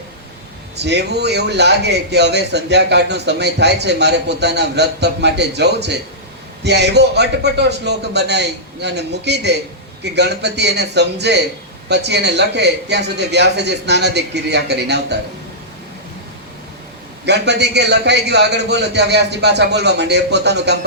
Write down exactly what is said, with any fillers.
જેવું એવું લાગે કે હવે સંધ્યાકાળનો સમય થાય છે, મારે પોતાના વ્રત તપ માટે જવું છે, ત્યાં એવો અટપટો શ્લોક બનાવી અને મૂકી દે કે ગણપતિ એને સમજે, પછી એને લખે ત્યાં સુધી વ્યાસે જે સ્નાનાદિક ક્રિયા કરીને આવતા રહે. ગણપતિ કે લખાઈ ગયું આગળ બોલો, ત્યાં વ્યાસજી પાછા બોલવા માંડે, એ પોતાનું કામ